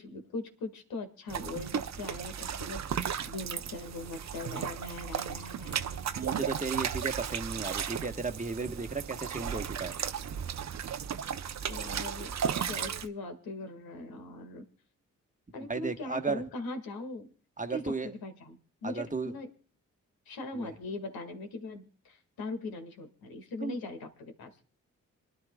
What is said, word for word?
कुछ-कुछ तो अच्छा भी है, सबसे अलग तो ये मत कर, वो मत कर, मुझे तो तेरी ये चीज़ें पसंद नहीं आ रही, ठीक है? तेरा बिहेवियर भी देख रहा कैसे चेंज हो चुका है। कैसी बातें कर रहा है यार। अरे भाई देख, अगर कहाँ जाऊँ, अगर तू ये अगर तू शर्म आती है ये बताने में कि मैं दारू पीना नहीं छोड़ पा रही, इसलिए मैं नहीं जा रही डॉक्टर के पास।